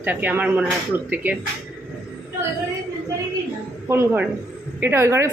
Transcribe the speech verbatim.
তাকে আমার মনে হয় প্রত্যেকের কোন ঘরে এটা ওই ঘরে